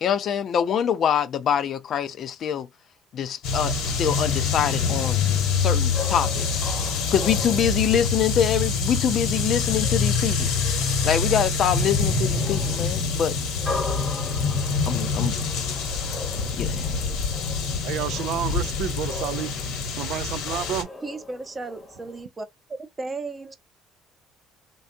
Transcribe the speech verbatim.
You know what I'm saying? No wonder why the body of Christ is still this uh, still undecided on certain topics. Because we too busy listening to every we too busy listening to these people. Like, we gotta stop listening to these people, man. But I'm I'm yeah. Hey yo, Shalom, rest in peace, brother Salif. Wanna bring something out, bro? Peace, brother Salif. Welcome to the stage.